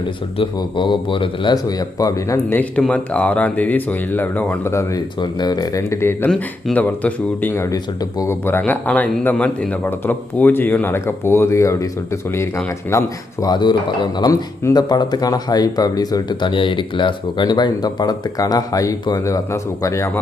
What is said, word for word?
அப்படி சொல்லிட்டு ஸோ போக போகிறதில்ல. ஸோ எப்போ அப்படின்னா நெக்ஸ்ட் மந்த் ஆறாம் தேதி ஸோ இல்லை அப்படின்னா ஒன்பதாம் தேதி ஸோ இந்த ஒரு ரெண்டு டேட்டில் இந்த படத்தை ஷூட்டிங் அப்படின்னு சொல்லிட்டு போக போகிறாங்க. ஆனால் இந்த மந்த் இந்த படத்தில் பூஜையும் நடக்க போகுது அப்படின்னு சொல்லிட்டு சொல்லியிருக்காங்க சரிங்களா. ஸோ அது ஒரு பக்கம் இருந்தாலும் இந்த படத்துக்கான ஹைப் அப்படின்னு சொல்லிட்டு தனியாக இருக்குல்ல. ஸோ கண்டிப்பாக இந்த படத்துக்கான ஹைப் வந்து பார்த்தா ஸோ குறையாமல்